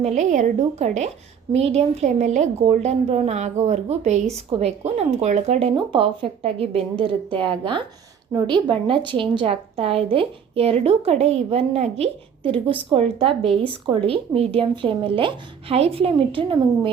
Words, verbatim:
ಆಮೇಲೆ ಎರಡೂ ಕಡೆ ಮೀಡಿಯಮ್ ಫ್ಲೇಮಲ್ಲೇ ಗೋಲ್ಡನ್ ಬ್ರೌನ್ ಆಗೋವರೆಗೂ ಬೇಯಿಸ್ಕೋಬೇಕು. ನಮ್ಗೆ ಒಳಗಡೆನೂ ಪರ್ಫೆಕ್ಟಾಗಿ ಬೆಂದಿರುತ್ತೆ. ಆಗ ನೋಡಿ ಬಣ್ಣ ಚೇಂಜ್ ಆಗ್ತಾ ಇದೆ. ಎರಡೂ ಕಡೆ ಇವನ್ನಾಗಿ ತಿರುಗಿಸ್ಕೊಳ್ತಾ ಬೇಯಿಸ್ಕೊಳ್ಳಿ ಮೀಡಿಯಮ್ ಫ್ಲೇಮಲ್ಲೇ. ಹೈ ಫ್ಲೇಮ್ ಇಟ್ಟರೆ ನಮಗೆ